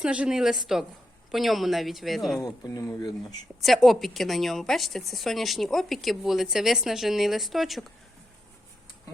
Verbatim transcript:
наживний листок. По ньому навіть видно. Да, о, по ньому видно. Що... Це опіки на ньому, бачите? Це сонячні опіки були, це виснажений листочок.